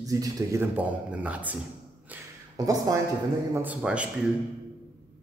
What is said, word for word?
sieht hinter jedem Baum einen Nazi. Und was meint ihr, wenn da jemand zum Beispiel